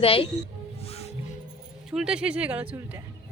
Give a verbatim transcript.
দেয়। চুলটা শেষ হয়ে গেল, চুলটা